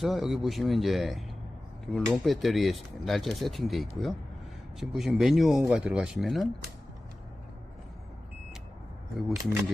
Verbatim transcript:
여기 보시면 이제 롱 배터리에 날짜 세팅되어 있고요. 지금 보시면 메뉴가 들어가시면은 여기 보시면 이제